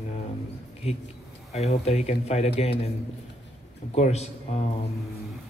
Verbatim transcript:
Um, he, I hope that he can fight again, and of course, um,